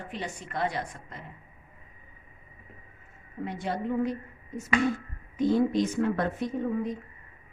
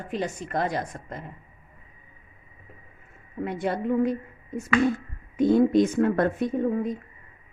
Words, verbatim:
बर्फी लस्सी कहा जा सकता है। मैं जग लूँगी, इसमें तीन पीस में बर्फ़ी के लूँगी।